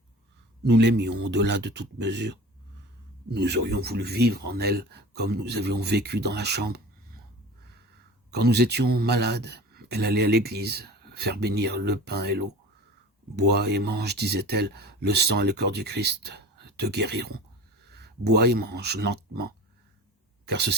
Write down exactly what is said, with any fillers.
Nous l'aimions au-delà de toute mesure. Nous aurions voulu vivre en elle comme nous avions vécu dans la chambre. Quand nous étions malades, elle allait à l'église, faire bénir le pain et l'eau. « Bois et mange, disait-elle, le sang et le corps du Christ te guériront. Bois et mange lentement, car ce